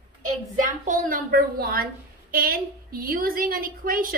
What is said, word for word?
Example number one, in using an equation